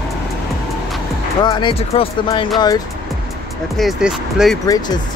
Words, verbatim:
Right, I need to cross the main road. It appears this blue bridge has